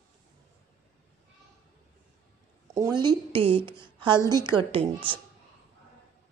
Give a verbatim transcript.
Only take haldi cuttings.